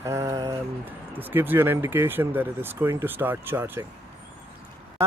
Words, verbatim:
and this gives you an indication that it is going to start charging.